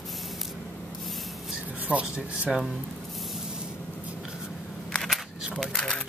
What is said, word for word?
See the frost, it's um it's quite cold.